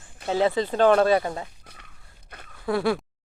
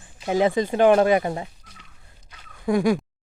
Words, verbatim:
കന്യാസിൽസിൻ്റെ owner കേൾക്കണ്ടേ.